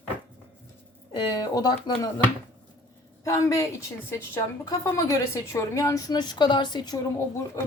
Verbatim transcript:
e, odaklanalım. Pembe için seçeceğim. Bu kafama göre seçiyorum. Yani şuna şu kadar seçiyorum. O bu